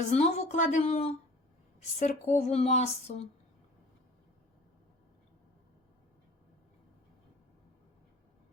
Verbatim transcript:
Знову кладемо сиркову масу.